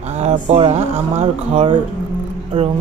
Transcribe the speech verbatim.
পৰা আমাৰ ঘৰ